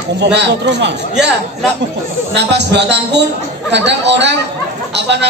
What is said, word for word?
Nah, ya, nah, nafas buatan pun kadang orang apa namanya